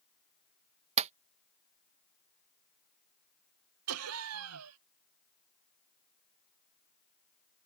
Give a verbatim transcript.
(no speech)